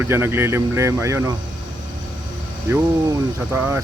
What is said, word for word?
Diyan naglilimlim, ayun oh. Yun sa taas.